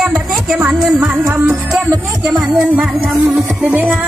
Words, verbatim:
แบบนี้เก็บมันเงินมันทำแก้มแบบนี้เก็บมันเงินมันทำ